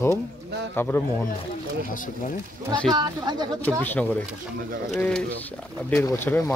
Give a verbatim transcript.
home তারপরে মোহন হাসিক মানে হাসিক চব্বিশ নগরে দেড় বছরের